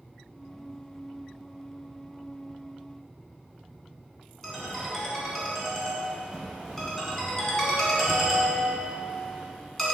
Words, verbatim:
(no speech)